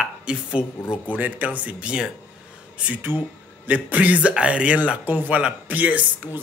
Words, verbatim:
Ah, il faut reconnaître quand c'est bien. Surtout les prises aériennes là, qu'on voit la pièce que vous